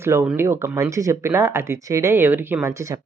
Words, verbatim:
లో ఉండి ఒక మంచి చెప్పినా అది చెడే, ఎవరికి మంచి చెప్